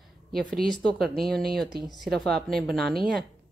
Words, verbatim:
ये फ्रीज़ तो करनी नहीं होती, सिर्फ आपने बनानी है